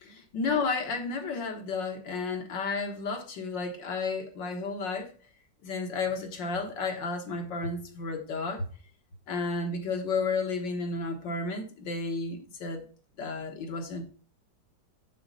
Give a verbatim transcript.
No, I, I've never had a dog, and I've loved to. Like, I, my whole life, since I was a child, I asked my parents for a dog, and because we were living in an apartment, they said that it wasn't